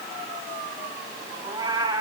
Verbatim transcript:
(no speech)